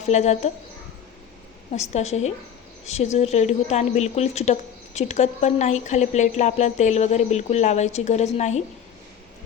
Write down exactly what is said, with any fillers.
वाफलं जातं. मस्त असे हे शिजून रेडी होतं आणि बिलकुल चिटक चिटकत पण नाही खाली प्लेटला. आपल्याला तेल वगैरे बिलकुल लावायची गरज नाही.